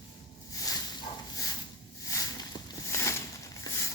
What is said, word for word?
(no speech)